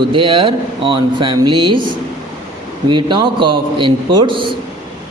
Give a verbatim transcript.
There on families, we talk of inputs,